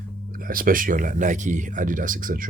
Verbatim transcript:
especially on like Nike, Adidas, et cetera.